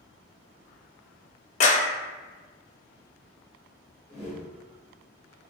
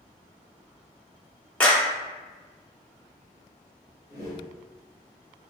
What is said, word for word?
(no speech)